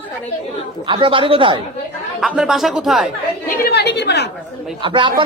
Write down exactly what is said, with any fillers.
আপনার বাড়ি কোথায়? আপনার বাসা কোথায়? আপনার